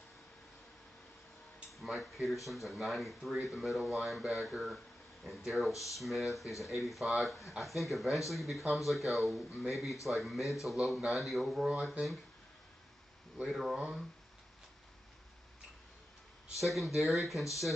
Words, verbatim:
Mike Peterson's a ninety-three at the middle linebacker. And Daryl Smith, he's an eighty-five. I think eventually he becomes like a, maybe it's like mid to low ninety overall, I think, later on. Secondary consists